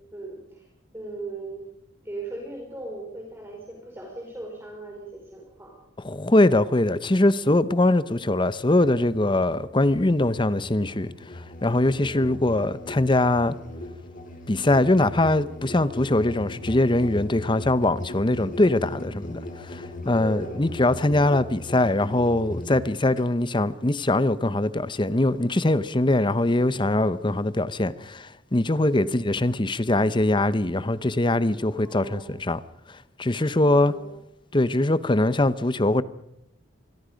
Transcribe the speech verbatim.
嗯嗯，比如说运动会带来一些不小心受伤啊这些情况。会的，会的。其实所有不光是足球了，所有的这个关于运动项的兴趣，然后尤其是如果参加比赛，就哪怕不像足球这种是直接人与人对抗，像网球那种对着打的什么的，嗯，你只要参加了比赛，然后在比赛中你想你想有更好的表现，你有你之前有训练，然后也有想要有更好的表现，你就会给自己的身体施加一些压力，然后这些压力就会造成损伤。只是说，对，只是说可能像足球或